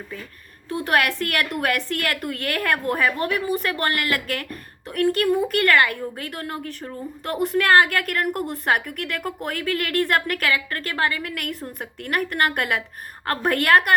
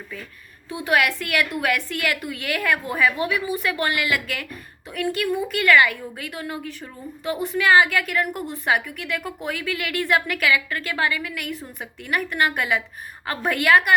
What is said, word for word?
पे, तू तो ऐसी है, तू वैसी है, तू ये है वो है, वो भी मुंह से बोलने लग गए। तो इनकी मुंह की लड़ाई हो गई दोनों की शुरू। तो उसमें आ गया किरण को गुस्सा, क्योंकि देखो कोई भी लेडीज अपने कैरेक्टर के बारे में नहीं सुन सकती ना इतना गलत। अब भैया का